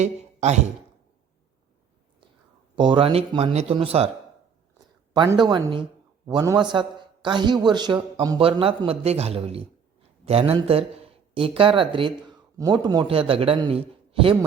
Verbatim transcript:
आहे. पौराणिक मान्यतेनुसार पांडवांनी वनवासात काही वर्ष अंबरनाथमध्ये घालवली. त्यानंतर एका रात्रीत मोठमोठ्या दगडांनी हे